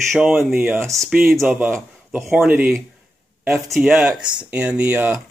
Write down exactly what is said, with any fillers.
showing the uh, speeds of uh, the Hornady F T X and the uh,